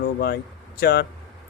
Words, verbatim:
ভাই। চার